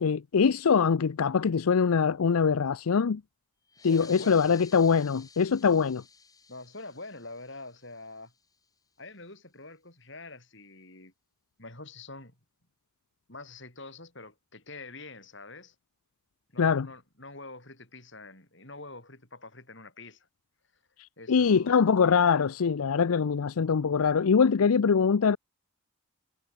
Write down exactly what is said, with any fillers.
Eh, eso, aunque capaz que te suene una, una aberración, te digo, eso la verdad que está bueno, eso está bueno. No, suena bueno, la verdad, o sea, a mí me gusta probar cosas raras y mejor si son más aceitosas, pero que quede bien, ¿sabes? No, Claro. no, no huevo frito y pizza, en- y no huevo frito y papa frita en una pizza. Y está un Eso, poco raro, sí, la verdad que la combinación está un poco raro. Igual te quería preguntar,